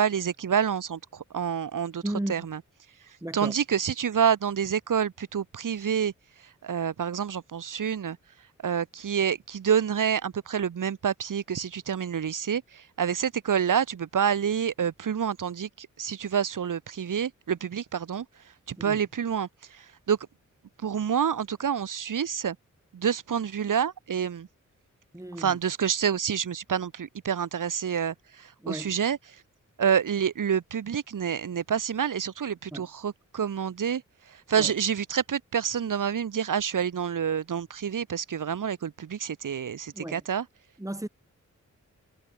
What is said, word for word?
les équivalences en, en, en d'autres mmh. termes. D'accord. Tandis que si tu vas dans des écoles plutôt privées, euh, par exemple, j'en pense une euh, qui est qui donnerait à peu près le même papier que si tu termines le lycée. Avec cette école-là, tu peux pas aller euh, plus loin. Tandis que si tu vas sur le privé, le public, pardon, tu peux mmh. aller plus loin. Donc, pour moi, en tout cas en Suisse, de ce point de vue-là, et mmh. enfin de ce que je sais aussi, je me suis pas non plus hyper intéressée euh, au ouais. sujet. Euh, les, le public n'est n'est pas si mal et surtout il est plutôt ouais. recommandé. Enfin, ouais. j'ai, j'ai vu très peu de personnes dans ma vie me dire ah je suis allée dans le dans le privé parce que vraiment l'école publique c'était c'était ouais. cata. Non, c'est